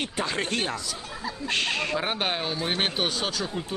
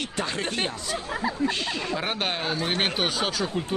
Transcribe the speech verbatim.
Regina. Parranda è un movimento socioculturale